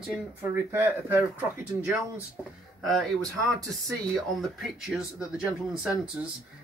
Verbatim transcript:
In for repair a pair of Crockett and Jones. Uh, it was hard to see on the pictures that the gentleman sent us